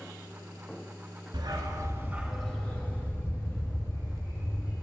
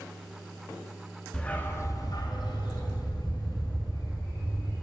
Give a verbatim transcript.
(no speech)